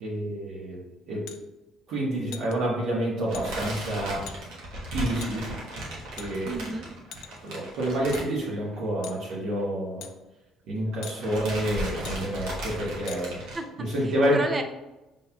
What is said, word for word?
E e quindi dicia è un abbigliamento abbastanza easy e Mh-mh. quello quelle magliette lì ce le ho ancora, ma ce li ho in un cassone perché mi sentiva Però le